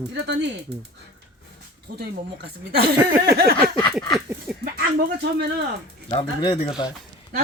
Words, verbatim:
이랬더니 응. 도저히 못 먹겠습니다. 막 먹어 처음에는 나도 그래야 되겠다.